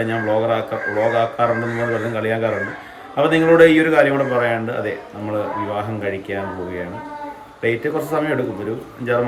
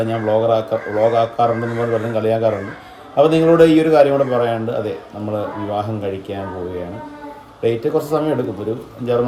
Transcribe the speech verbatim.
ഞാൻ വ്ളോഗറാക്ക വ്ളോഗാക്കാറുണ്ടെന്ന് പറഞ്ഞ് പലരും കളിയാക്കാറുണ്ട്. അപ്പോൾ നിങ്ങളോട് ഈ ഒരു കാര്യം കൂടെ പറയാണ്ട്, അതെ നമ്മൾ വിവാഹം കഴിക്കാൻ പോവുകയാണ്. ഡേറ്റ് കുറച്ച് സമയം എടുക്കും, ഒരു അഞ്ചാറ്